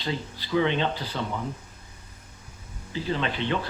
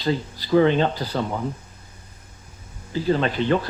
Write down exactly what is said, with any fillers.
actually squaring up to someone, you're going to make a yoke